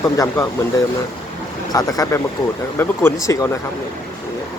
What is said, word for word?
ต้มยำก็เหมือนเดิมนะขาตะไคร้ใบมะกรูดนะใบมะกรูดนี่ฉีกเอานะครับนี่